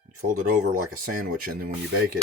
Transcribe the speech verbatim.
You fold it over like a sandwich, and then when you bake it,